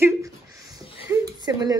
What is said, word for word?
Similar.